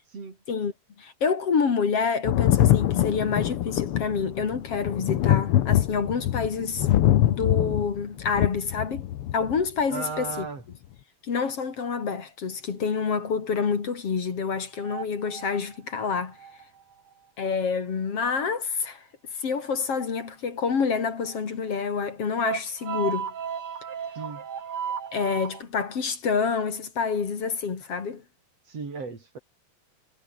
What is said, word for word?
Sim. Sim. Eu, como mulher, eu penso assim que seria mais difícil pra mim. Eu não quero visitar, assim, alguns países do árabe, sabe? Alguns países Ah, específicos, que não são tão abertos, que têm uma cultura muito rígida. Eu acho que eu não ia gostar de ficar lá. É, mas, se eu fosse sozinha, porque como mulher na posição de mulher, eu, a- eu não acho seguro. sim, É, tipo, Paquistão, esses países assim, sabe? sim, é isso.